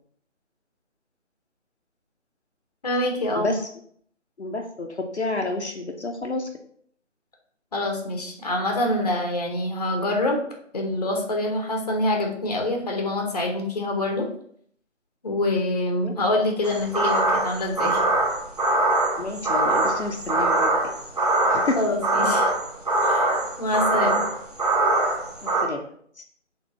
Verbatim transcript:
فاهماكِ آه. بس، بس وتحطيها على وش البيتزا وخلاص كده. خلاص ماشي، عامةً يعني هاجرّب الوصفة ديّة، أنا حاسة إن هي عجبتني أوي، هاخلّي ماما تساعدني فيها برضه، وآمم اهم. هاقول لِك كده النتيجة كانت عاملة إزاي. ماشي والله، بُصّي مستنية الرد يعني. خلاص ماشي، مع السلامة. مع السلامة.